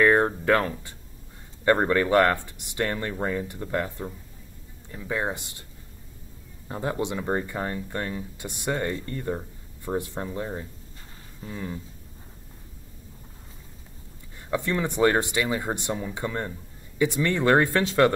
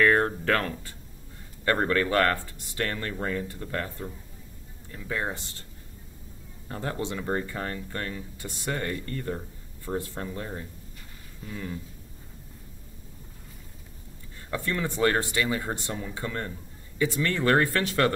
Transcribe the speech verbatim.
Dare don't. Everybody laughed. Stanley ran to the bathroom, embarrassed. Now that wasn't a very kind thing to say either for his friend Larry. Hmm. A few minutes later, Stanley heard someone come in. "It's me, Larry Finchfeather."